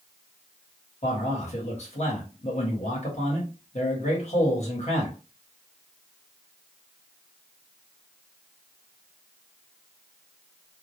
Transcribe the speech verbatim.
Far off, it looks flat, but when you walk upon it, there are great holes and cracks.